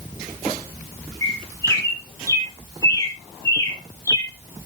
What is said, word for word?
(no speech)